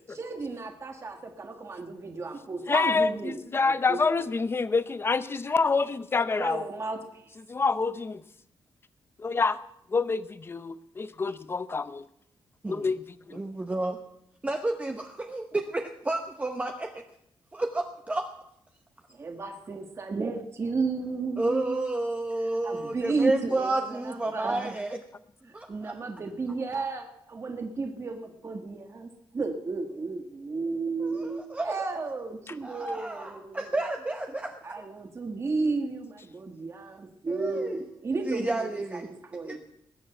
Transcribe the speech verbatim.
Shady Natasha herself cannot come and do video and post. Hey, this guy, that's always been him making, and she's the one holding the camera. Oh, mouthpiece. She's the one holding it. So yeah, go make video. Make go debunk camera. Go make video. That's what they break button for my head. Oh God. Ever since I left you, oh, they break button for my head. Now my baby, yeah. I want to give you my body answer. Oh, I want to give you my body answer. You need to get this point.